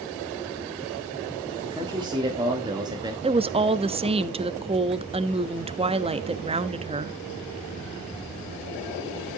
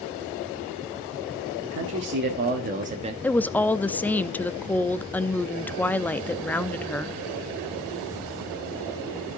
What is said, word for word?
The country seat at Bald Hills had been. It was all the same to the cold, unmoving twilight that rounded her.